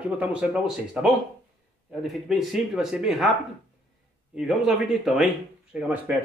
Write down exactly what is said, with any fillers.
que eu vou estar mostrando para vocês, tá bom? É um defeito bem simples, vai ser bem rápido. E vamos ao vídeo então, hein? Vou chegar mais perto.